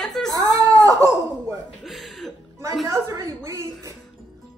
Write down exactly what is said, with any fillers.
Answers. Oh! My nails are already weak.